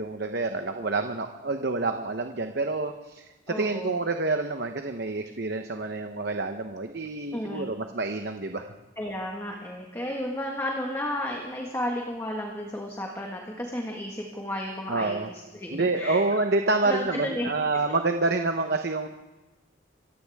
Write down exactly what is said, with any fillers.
yung referral. Ako wala naman ako, although wala akong alam dyan. Pero sa tingin Oo. kong referral naman, kasi may experience naman na yung kakilala mo, edi siguro Mm. mas mainam, di ba? Kaya nga eh. Kaya yun, na, na ano na, naisali ko nga lang din sa usapan natin kasi naisip ko nga yung mga Oo. I D s na eh. Hindi, oo, hindi tama rin Na naman. ganun eh. Ah, maganda rin naman kasi yung